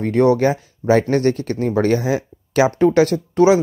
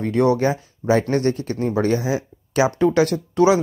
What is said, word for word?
Video हो गया। Brightness देखिए कितनी बढ़िया है, कैप्टिव टच है, तुरंत